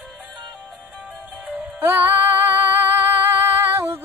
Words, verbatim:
Ah!